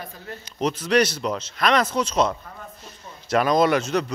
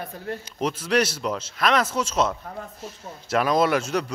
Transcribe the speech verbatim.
o'ttiz besh bosh. Hammasi qo'chqor. Hammasi qo'chqor. Janovorlar juda